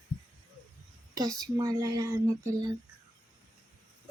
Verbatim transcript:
Kasi malala na talaga.